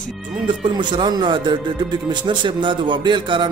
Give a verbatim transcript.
موږ د خپل مشرانو د ډیپټي کمشنر صاحب نه د وابډیل کاران